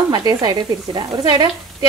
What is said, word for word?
മറ്റേ സൈഡ് തിരിച്ചിടാം. ഒരു സൈഡ്